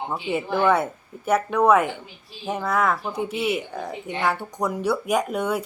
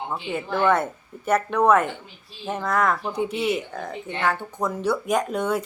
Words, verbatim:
หมอเกตด้วยพี่แจ็คด้วยใช่ไหมพวกพี่ๆทีมงานทุกคนเยอะแยะเลย